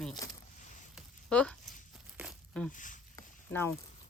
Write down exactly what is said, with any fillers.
นี่เออเน่า